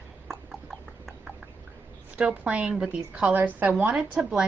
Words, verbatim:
Still playing with these colors. So I wanted to blend